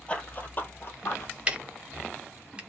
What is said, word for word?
(no speech)